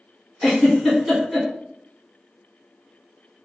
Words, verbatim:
(no speech)